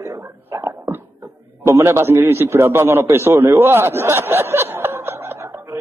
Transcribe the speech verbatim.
Pemenang pas ngiri si berapa ngono peso nih, wah.